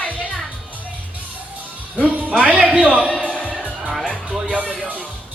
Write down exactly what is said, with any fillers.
หมายเลขที่ออกมาแล้วตัวเดียวตัวเดียว